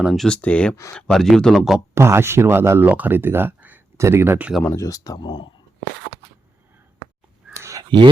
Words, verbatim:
మనం చూస్తే వారి జీవితంలో గొప్ప ఆశీర్వాదాలు లోకరీతిగా జరిగినట్లుగా మనం చూస్తాము.